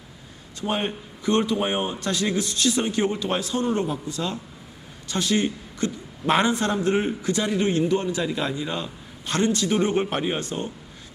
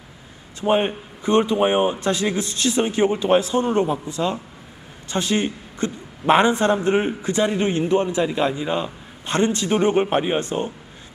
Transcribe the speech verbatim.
정말 그걸 통하여 자신의 그 수치스러운 기억을 통하여 선으로 바꾸사 다시 그 많은 사람들을 그 자리로 인도하는 자리가 아니라 바른 지도력을 발휘해서